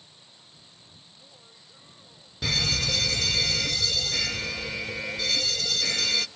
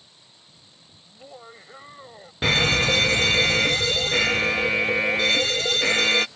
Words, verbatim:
(no speech)